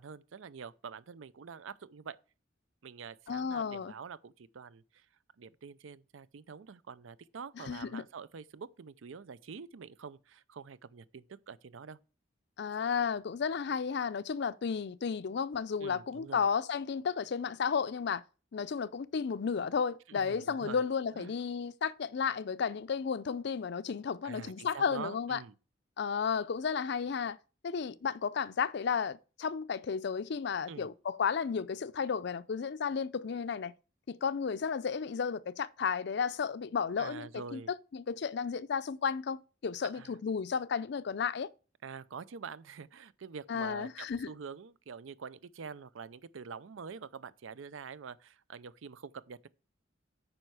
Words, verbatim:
hơn rất là nhiều và bản thân mình cũng đang áp dụng như vậy. Mình, à, sáng nào điểm Ờ. báo là cũng chỉ toàn, à, điểm tin trên trang chính thống thôi, còn, à, TikTok hoặc là mạng xã hội Facebook thì mình chủ yếu giải trí chứ mình không không hay cập nhật tin tức ở trên đó đâu. À, cũng rất là hay ha. Nói chung là tùy tùy, đúng không? Mặc dù là Ừm, cũng đúng rồi. có xem tin tức ở trên mạng xã hội nhưng mà nói chung là cũng tin một nửa thôi. Đấy, xong Đúng rồi rồi. luôn luôn là phải đi xác nhận lại với cả những cái nguồn thông tin mà nó chính thống và nó À, chính chính xác xác hơn, đúng đó, không bạn? ừm. Ờ, cũng rất là hay ha. Thế thì bạn có cảm giác đấy là trong cái thế giới khi mà, Ừm. kiểu, có quá là nhiều cái sự thay đổi và nó cứ diễn ra liên tục như thế này này, thì con người rất là dễ bị rơi vào cái trạng thái đấy là sợ bị bỏ lỡ À, những cái tin rồi. tức, những cái chuyện đang diễn ra xung quanh không? Kiểu, sợ bị thụt À. lùi so với cả những người còn lại ấy. À, có chứ bạn. Cái việc mà À. chậm xu hướng, kiểu như, có những cái trend hoặc là những cái từ nóng mới mà các bạn trẻ đưa ra ấy mà, ờ, nhiều khi mà không cập nhật được